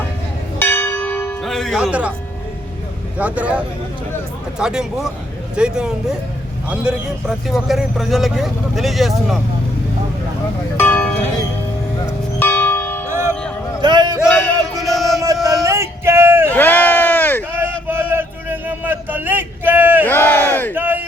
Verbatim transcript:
జాతర జాతర చాటింపు చైతన్యం ఉంది. అందరికీ ప్రతి ఒక్కరి ప్రజలకి తెలియజేస్తున్నాం.